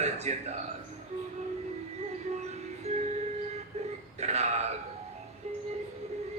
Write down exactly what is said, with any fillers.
येतात